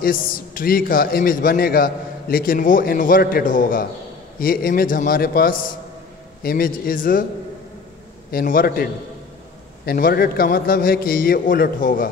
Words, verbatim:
इस ट्री का इमेज बनेगा, लेकिन वो इन्वर्टेड होगा। ये इमेज हमारे पास इमेज इज़ इन्वर्टेड। इन्वर्टेड का मतलब है कि ये उलट होगा।